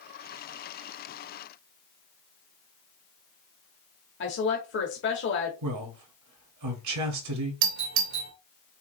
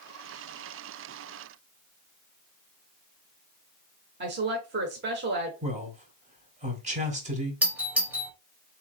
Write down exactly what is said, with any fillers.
I select for a special ad. twelve. Of chastity.